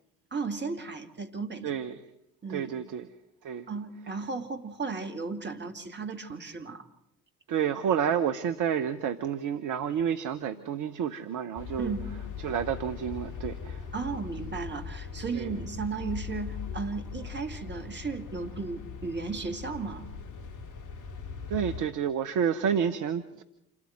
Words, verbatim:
哦，仙台在东北那边。对，对对嗯，对对。啊，然后后后来有转到其他的城市吗？对，后来我现在人在东京，然后因为想在东京就职嘛，然后就嗯，就来到东京了。对哦，明白了。所以对，你相当于是，呃，一开始的是有读语言学校吗？对对对，我是三年前